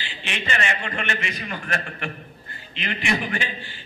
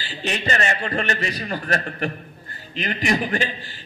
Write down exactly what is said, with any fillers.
এইটা রেকর্ড হলে বেশি মজা হতো ইউটিউবে